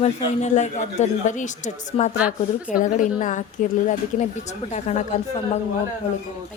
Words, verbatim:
ಆಮೇಲೆ ಫೈನಲಾಗಿ ಅದನ್ನು ಬರೀ ಸ್ಟೆಪ್ಸ್ ಮಾತ್ರ ಹಾಕಿದ್ರು, ಕೆಳಗಡೆ ಇನ್ನೂ ಹಾಕಿರಲಿಲ್ಲ. ಅದಕ್ಕೆ ಬಿಚ್ಚಿಬಿಟ್ಟು ಹಾಕೋಣ ಕನ್ಫರ್ಮ್ ಆಗಿ ನೋಡ್ಕೊಳ್ಳಿ.